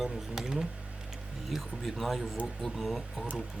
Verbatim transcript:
Зміну їх об'єднаю в одну групу.